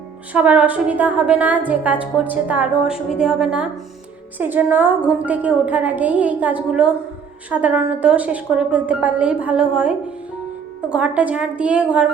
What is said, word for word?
সবার অসুবিধা হবে না, যে কাজ করছে তারও অসুবিধে হবে না। সেই জন্য ঘুম থেকে ওঠার আগেই এই কাজগুলো সাধারণত শেষ করে ফেলতে পারলেই ভালো হয়। ঘরটা ঝাড় দিয়ে ঘর